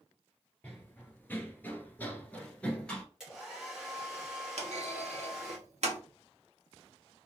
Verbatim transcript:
(no speech)